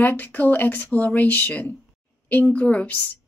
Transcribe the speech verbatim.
practical exploration in groups